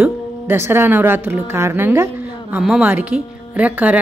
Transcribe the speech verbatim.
దసరా నవరాత్రుల కారణంగా అమ్మవారికి రకరకాల